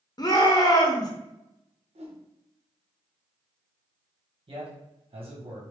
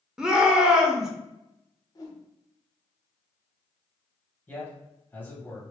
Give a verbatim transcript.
No! Yet, as it were,